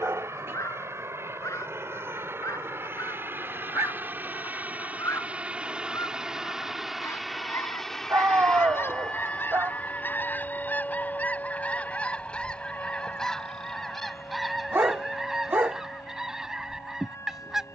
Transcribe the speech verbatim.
(no speech)